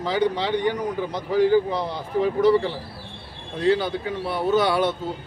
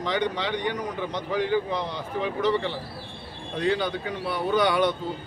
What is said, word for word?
ಮಾಡಿದ ಮಾಡಿ ಏನು ಉಂಟ್ರೆ ಮತ್ತೆ ಹೊಳ್ಳಿ ಆಸ್ತಿ ಒಳಗೆ ಕೊಡಬೇಕಲ್ಲ ಅದೇನು ಅದಕ್ಕೆ ನಮ್ಮ ಅವರ ಹಾಳಾತು.